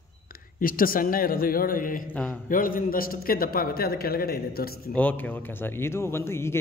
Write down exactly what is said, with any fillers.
ಇಷ್ಟು ಸಣ್ಣ ಇರೋದು ಏಳು ಏಳು ದಿನದಷ್ಟಕ್ಕೆ ದಪ್ಪ ಆಗುತ್ತೆ, ಅದು ಕೆಳಗಡೆ ಇದೆ ತೋರಿಸ್ತೀನಿ. ಓಕೆ ಓಕೆ ಸರ್, ಇದು ಒಂದು ಹೀಗೆ